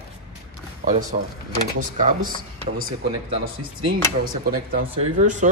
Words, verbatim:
Olha só, vem com os cabos para você conectar na sua string, para você conectar no seu inversor.